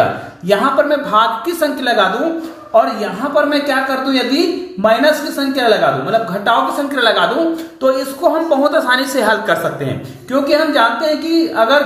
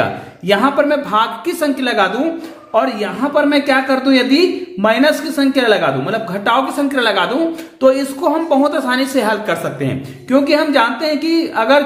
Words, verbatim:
यहां पर मैं भाग की संख्या लगा दूं और यहां पर मैं क्या कर दूं, यदि माइनस की संख्या लगा दूं, मतलब घटाव की संख्या लगा दूं, तो इसको हम बहुत आसानी से हल कर सकते हैं, क्योंकि हम जानते हैं कि अगर